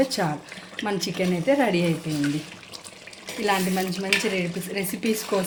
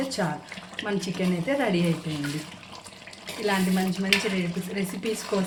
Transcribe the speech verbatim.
చాలు మన చికెన్ అయితే రెడీ అయిపోయింది. ఇలాంటి మంచి మంచి రెసిపీస్ కోసం